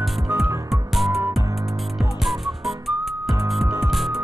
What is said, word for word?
(no speech)